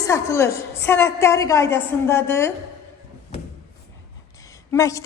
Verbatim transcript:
Satılır. Sənədləri qaydasındadır. Məktəb